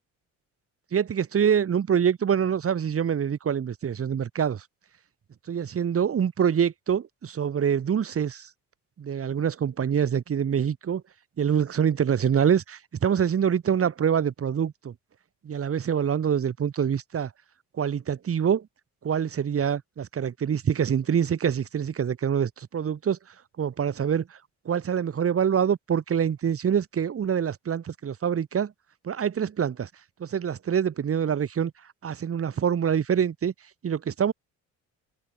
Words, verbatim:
Fíjate que estoy en un proyecto, bueno, no sabes si yo me dedico a la investigación de mercados. Estoy haciendo un proyecto sobre dulces de algunas compañías de aquí de México y algunas que son internacionales. Estamos haciendo ahorita una prueba de producto y a la vez evaluando desde el punto de vista cualitativo cuáles serían las características intrínsecas y extrínsecas de cada uno de estos productos, como para saber cuál sale mejor evaluado, porque la intención es que una de las plantas que los fabrica, bueno, hay tres plantas, entonces las tres, dependiendo de la región, hacen una fórmula diferente y lo que estamos